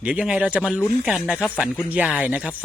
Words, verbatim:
เดี๋ยวยังไงเราจะมาลุ้นกันนะครับฝันคุณยายนะครับ